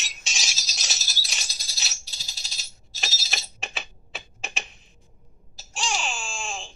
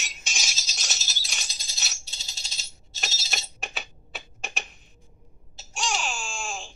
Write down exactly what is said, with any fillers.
Hey!